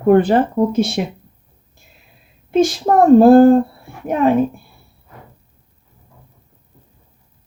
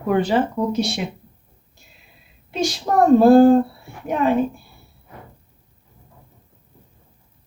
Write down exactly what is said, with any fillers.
kuracak o kişi. Pişman mı? Yani